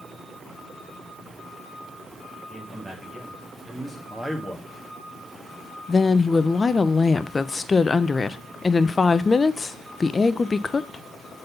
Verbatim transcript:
He'd come back again. And this I was. Then he would light a lamp that stood under it, and in five minutes the egg would be cooked